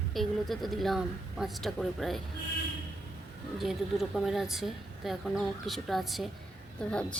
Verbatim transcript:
এগুলোতে তো দিলাম পাঁচটা করে প্রায়, যেহেতু দু রকমের আছে তো এখনও কিছুটা আছে, তো ভাবছি